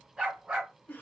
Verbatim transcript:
(no speech)